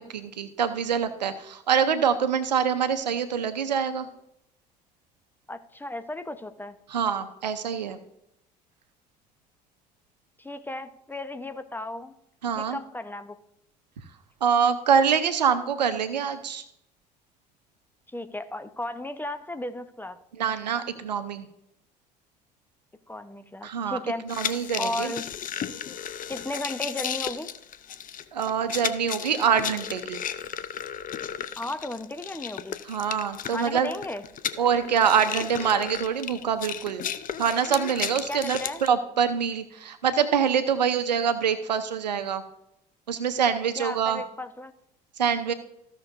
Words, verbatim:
Booking की, तब visa लगता है। और अगर डॉक्यूमेंट सारे हमारे सही है तो लग ही जाएगा। अच्छा, ऐसा भी कुछ होता है। हाँ, ऐसा ही है। ठीक है, फिर ये बताओ कि कब हाँ। करना है बुक। अ, कर लेंगे, शाम को कर लेंगे आज। ठीक है, और इकॉनमी क्लास है बिजनेस क्लास। ना ना, इकोनॉमी। इकॉनमी क्लास, हाँ, ठीक है। इकोनॉमी ही करेंगे। और कितने घंटे की जर्नी होगी। जर्नी होगी आठ घंटे की। आठ घंटे की जर्नी होगी। हाँ तो खाने का देंगे। मतलब और क्या, आठ घंटे मारेंगे थोड़ी, भूखा बिल्कुल। खाना सब मिलेगा उसके क्या अंदर, मिल रहा है। प्रॉपर मील। मतलब पहले तो वही हो जाएगा, ब्रेकफास्ट हो जाएगा, उसमें सैंडविच क्या आता होगा। है ब्रेकफास्ट में। सैंडविच,